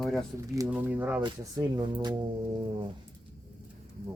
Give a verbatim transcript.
Говоря, собі воно мені подобається сильно, ну, ну